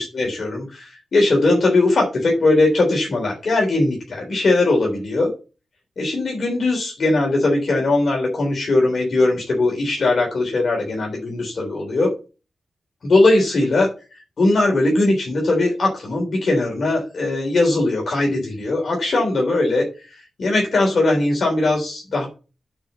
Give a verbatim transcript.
üstünde yaşıyorum. Yaşadığım tabii ufak tefek böyle çatışmalar, gerginlikler, bir şeyler olabiliyor. E, şimdi gündüz genelde tabii ki, hani, onlarla konuşuyorum, ediyorum. İşte, bu işle alakalı şeyler de genelde gündüz tabii oluyor. Dolayısıyla bunlar böyle gün içinde tabii aklımın bir kenarına, eee, yazılıyor, kaydediliyor. Akşam da böyle yemekten sonra, hani, insan biraz daha